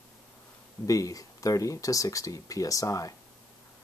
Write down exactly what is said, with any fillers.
B. thirty to sixty P S I.